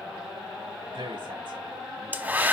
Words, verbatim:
Very sad song.